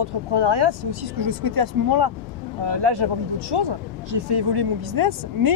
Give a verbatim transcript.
L'entrepreneuriat, c'est aussi ce que je souhaitais à ce moment-là. Euh, là, j'avais envie d'autre chose. J'ai fait évoluer mon business, mais